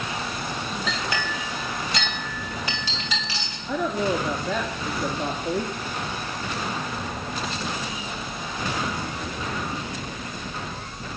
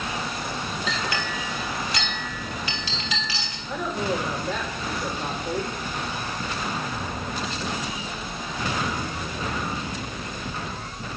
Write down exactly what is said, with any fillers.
I don't know about that piece of property.